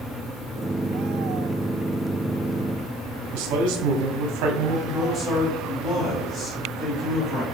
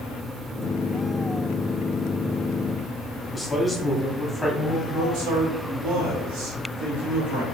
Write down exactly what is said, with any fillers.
The slightest movement would frighten the little girl started was thinking of running.